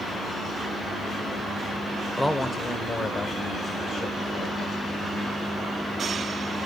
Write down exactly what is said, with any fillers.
But I'll want to learn more about that.